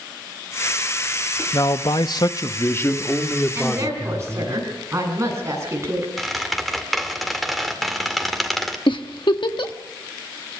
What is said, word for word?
Now, by such a vision, only a And body therefore, can be. sir, I must ask you to